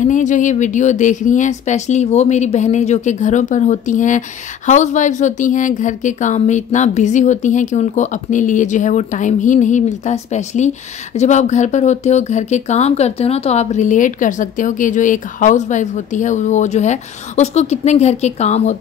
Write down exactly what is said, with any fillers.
बहनें जो ये वीडियो देख रही हैं, स्पेशली वो मेरी बहनें जो कि घरों पर होती हैं, हाउसवाइफ्स होती हैं, घर के काम में इतना बिजी होती हैं कि उनको अपने लिए जो है वो टाइम ही नहीं मिलता। स्पेशली जब आप घर पर होते हो, घर के काम करते हो ना, तो आप रिलेट कर सकते हो कि जो एक हाउसवाइफ होती है वो जो है उसको कितने घर के काम होते